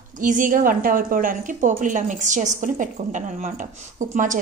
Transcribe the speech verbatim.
ఈజీగా వంట అయిపోవడానికి పోపులు ఇలా మిక్స్ చేసుకుని పెట్టుకుంటాను అన్నమాట. ఉప్మా